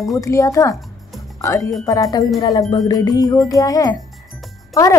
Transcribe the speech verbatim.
गूंथ लिया था और ये पराठा भी मेरा लगभग रेडी हो गया है। और